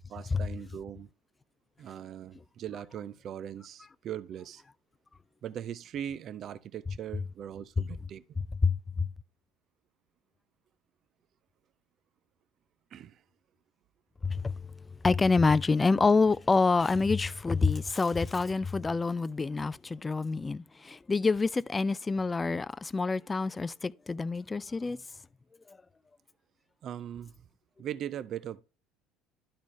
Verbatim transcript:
pasta in Rome, uh, gelato in Florence, pure bliss. But the history and the architecture were also breathtaking. I can imagine. I'm all uh, I'm a huge foodie, so the Italian food alone would be enough to draw me in. Did you visit any similar uh, smaller towns or stick to the major cities? Um, we did a bit of